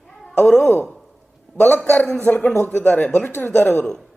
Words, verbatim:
ಅವರು ಬಲಾತ್ಕಾರದಿಂದ ಸೆಳ್ಕೊಂಡು ಹೋಗ್ತಿದ್ದಾರೆ, ಬಲಿಷ್ಠರಿದ್ದಾರೆ ಅವರು.